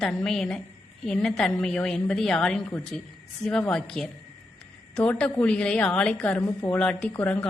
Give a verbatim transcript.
தன்மை என என்ன தன்மையோ என்பது யாரின் கூற்று? சிவவாக்கியர். தோட்ட கூலிகளை ஆலை கரும்பு போலாட்டி குரங்கா